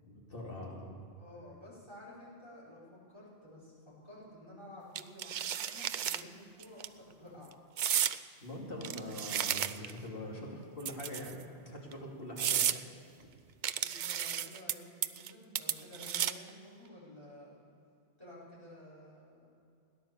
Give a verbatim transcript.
طرقع. اه بس عارف انت لو فكرت بس فكرت ان انا العب فيديو بلعب. ما انت بقى تبقى شاطر في كل حاجه يعني، محدش بياخد كل حاجه. ولا تلعب كده